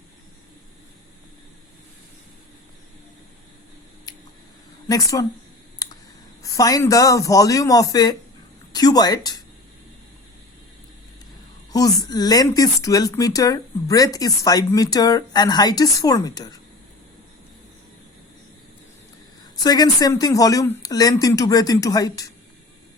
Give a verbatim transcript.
Next one. Find the volume of a cuboid whose length is twelve meter, breadth is five meter and height is four meter. So again same thing, volume, length into breadth into height.